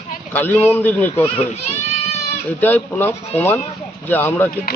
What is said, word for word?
কালী মন্দির নিকট হয়েছে। এটাই প্রমাণ যে আমরা কিন্তু